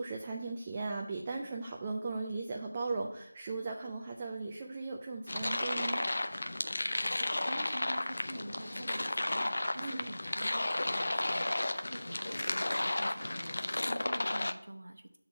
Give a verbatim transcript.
素食餐厅体验啊，比单纯讨论更容易理解和包容。食物在跨文化交流里，是不是也有这种桥梁作用呢？嗯。